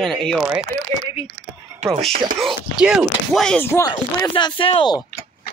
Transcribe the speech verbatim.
Are you alright? Are you okay, baby? Bro, shut- Dude, what is wrong? What if that fell?